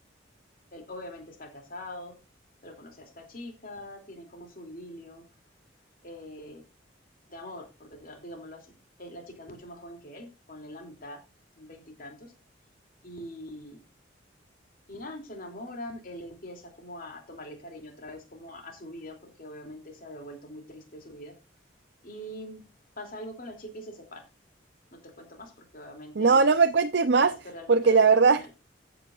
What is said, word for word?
Él obviamente está casado, pero conoce a esta chica, tienen como su idilio eh, de amor, porque digámoslo así. Eh, la chica es mucho más joven que él, ponle la mitad, son veintitantos, y, y nada, se enamoran, él empieza como a tomarle cariño otra vez como a, a su vida, porque obviamente se había vuelto muy triste su vida, y pasa algo con la chica y se separan. No te cuento más porque obviamente... No, no me cuentes más, porque la verdad...